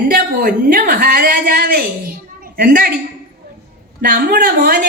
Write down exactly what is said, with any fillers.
എന്റെ പൊന്നു മഹാരാജാവേ, എന്താടി നമ്മുടെ മോനെ